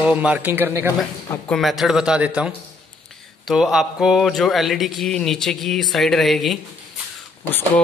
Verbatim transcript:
तो मार्किंग करने का मैं आपको मेथड बता देता हूँ। तो आपको जो एलईडी की नीचे की साइड रहेगी उसको